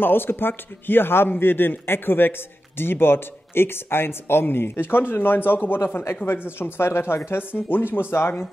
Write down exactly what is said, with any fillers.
Mal ausgepackt. Hier haben wir den Ecovex D-Bot X eins Omni. Ich konnte den neuen Saugroboter von Ecovex jetzt schon zwei, drei Tage testen und ich muss sagen,